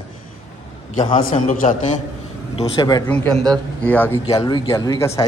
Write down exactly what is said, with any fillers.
यहाँ से हम लोग जाते हैं दूसरे बेडरूम के अंदर। ये आ गई गैलरी। गैलरी का साइज